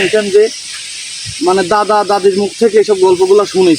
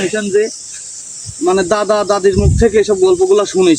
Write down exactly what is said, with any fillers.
যে মানে দাদা দাদির মুখ থেকে এসব গল্পগুলো শুনেছি।